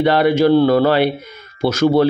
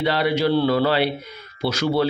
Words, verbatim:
দার জন্য নয়, পশু বলি